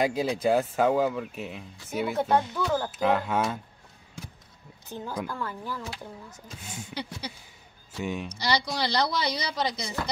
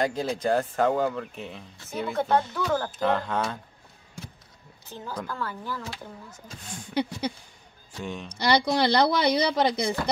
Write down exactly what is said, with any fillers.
Hay que le echas agua porque... Sí, sí porque está duro la piedra. Ajá. Si no, hasta mañana no termina así. Sí. Ah, con el agua ayuda para que descanse.